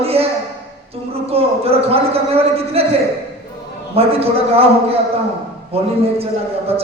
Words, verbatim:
है तुम रुको। जो रखवाली करने वाले कितने थे? मैं भी थोड़ा गाँव होके आता हूँ। होली में एक चला गया बच्चा